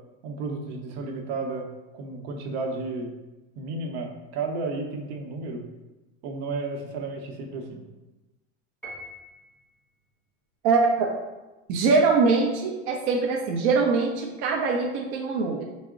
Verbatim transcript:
um produto de edição limitada com quantidade mínima, cada item tem um número? Ou não é necessariamente sempre assim? É, geralmente é sempre assim. Geralmente cada item tem um número.